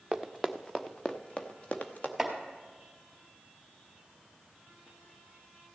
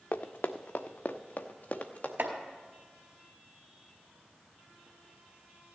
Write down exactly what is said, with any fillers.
(no speech)